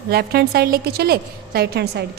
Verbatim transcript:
left hand side लेके चले, right hand side